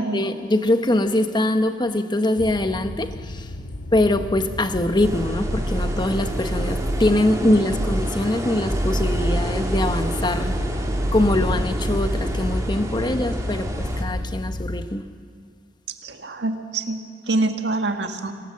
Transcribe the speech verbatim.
Eh, yo creo que uno sí está dando pasitos hacia adelante, pero pues a su ritmo, ¿no? Porque no todas las personas tienen ni las condiciones ni las posibilidades de avanzar como lo han hecho otras, que muy bien por ellas, pero pues cada quien a su ritmo. Claro, sí, tienes toda la razón.